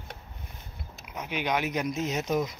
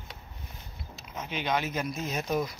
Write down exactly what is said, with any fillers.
बाकी गाड़ी गंदी है तो